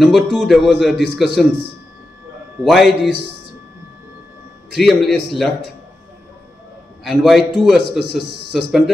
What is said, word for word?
Number two, there was a discussions why these three M L As left and why two are suspended.